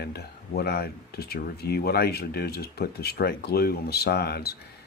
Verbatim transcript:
And what I, just to review, what I usually do is just put the straight glue on the sides